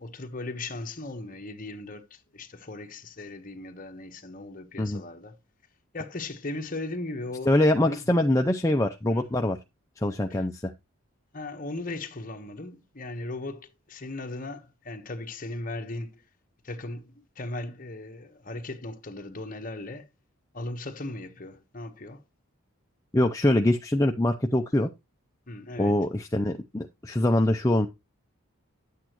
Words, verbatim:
Oturup öyle bir şansın olmuyor. yedi yirmi dört işte Forex'i seyredeyim ya da neyse ne oluyor Hı hı. piyasalarda. Yaklaşık demin söylediğim gibi İşte o öyle yapmak istemediğinde de şey var. Robotlar var. Çalışan kendisi. ha, onu da hiç kullanmadım. Yani robot senin adına yani tabii ki senin verdiğin bir takım temel e, hareket noktaları, donelerle alım satım mı yapıyor? Ne yapıyor? Yok şöyle geçmişe dönük marketi okuyor. Hı, evet. O işte ne, ne- şu zamanda şu on